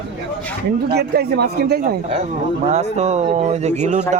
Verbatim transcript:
কিন্তু কি একটা আছে মাছ কিনতেই নাই মাছ তো ওই যে গিলুর